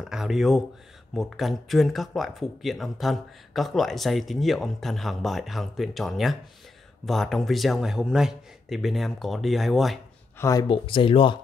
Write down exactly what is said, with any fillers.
audio, một căn chuyên các loại phụ kiện âm thanh, các loại dây tín hiệu âm thanh hàng bài, hàng tuyển chọn nhé. Và trong video ngày hôm nay thì bên em có đê i y hai bộ dây loa